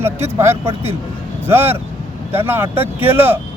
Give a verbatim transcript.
नक्कीच बाहेर पडतील. जर त्यांना अटक केलं